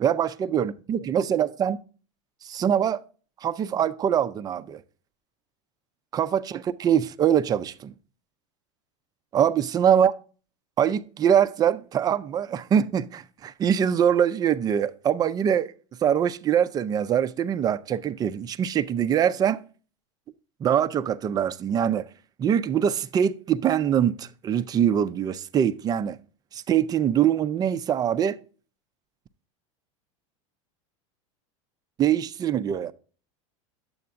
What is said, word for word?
Veya başka bir örnek. Diyor ki mesela sen sınava hafif alkol aldın abi. Kafa çakı keyif öyle çalıştın. Abi sınava ayık girersen tamam mı? İşin zorlaşıyor diyor. Ama yine sarhoş girersen ya sarhoş demeyeyim de çakır keyfi içmiş şekilde girersen daha çok hatırlarsın. Yani diyor ki bu da state dependent retrieval diyor. State yani state'in durumun neyse abi değiştirme diyor ya.